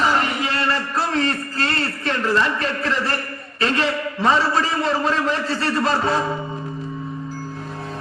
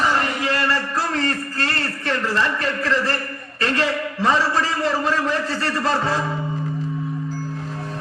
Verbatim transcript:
எனக்கும் இஸ்கி இஸ்கி என்றுதான் கேட்கிறது. எங்கே மறுபடியும் ஒரு முறை முயற்சி செய்து பார்ப்போம்.